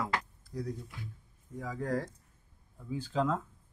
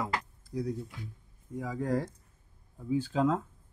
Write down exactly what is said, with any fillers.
ये देखिए ये आ गया है। अभी इसका ना